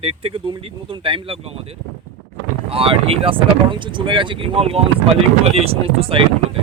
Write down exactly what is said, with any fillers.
দেড় থেকে দু মিনিট মতন টাইম লাগলো আমাদের। আর এই রাস্তাটা বরঞ্চ চলে গেছে কিংহলগঞ্জ বা লিটুয়ালি এই সমস্ত সাইডগুলোতে।